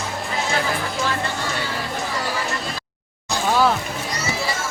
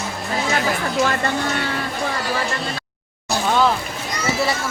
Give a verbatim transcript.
May labas sa duwada nga. Duwada nga. Oo.